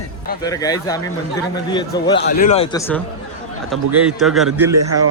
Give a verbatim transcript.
तर गाईज आम्ही मंदिरामध्ये जवळ आलेलो आहे तसं. आता बघूया इथं गर्दी आहे